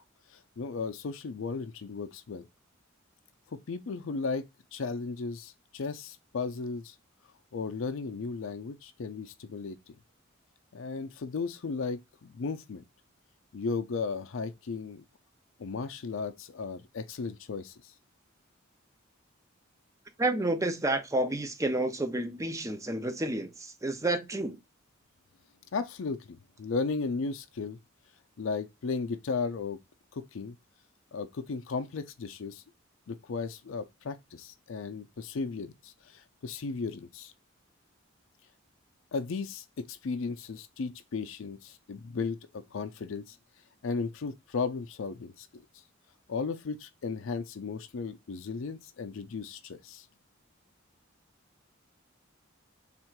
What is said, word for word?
You know, uh, social volunteering works well. For people who like challenges, chess, puzzles, or learning a new language can be stimulating. And for those who like movement, yoga, hiking, or martial arts are excellent choices. I've noticed that hobbies can also build patience and resilience. Is that true? Absolutely. Learning a new skill like playing guitar or cooking, uh, cooking complex dishes requires uh, practice and perseverance. Perseverance. Uh, these experiences teach patience, they build a confidence, and improve problem solving skills, all of which enhance emotional resilience and reduce stress.